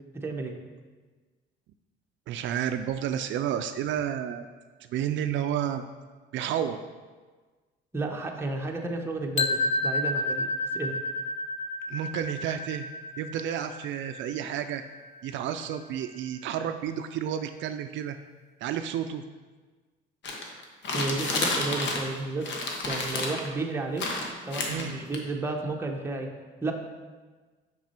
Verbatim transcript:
بتعمل ايه؟ مش عارف، بفضل اسئله اسئله تبين لي ان هو بيحور. لا ح... يعني حاجة تانية في لغة الجسد بعيدا عن الأسئلة. ممكن يتهته، يفضل يلعب في, في اي حاجه، يتعصب، ي- يتحرك بايده كتير وهو بيتكلم كده، يعلي في صوته. هي دي حاجات إدارة شوية بالذات، يعني لو واحد بيجري عليك، سواء مش بيكذب بقى في موقع دفاعي، لا